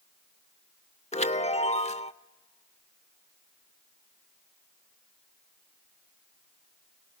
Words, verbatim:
(no speech)